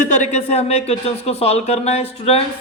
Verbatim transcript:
इसी तरीके से हमें क्वेश्चंस को सॉल्व करना है स्टूडेंट्स।